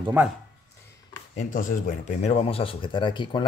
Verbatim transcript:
mal. Entonces, bueno, primero vamos a sujetar aquí con la